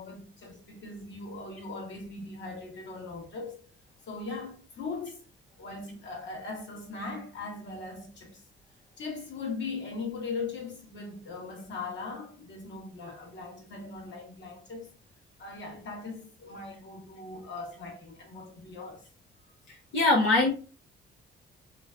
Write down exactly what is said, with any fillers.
with chips because you uh, you always be dehydrated on long trips. So yeah, fruits whilst uh, uh, as a snack as well as chips. Chips would be any potato chips with uh, masala. There's no bla- blank chips. I do not like blank chips. Uh, yeah, that is my go-to uh, snacking. And what would be yours? Yeah, mine